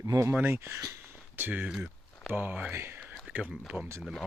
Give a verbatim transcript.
more money to buy government bonds in the market.